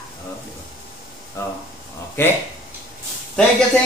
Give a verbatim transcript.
Oke. Thank you, thank you.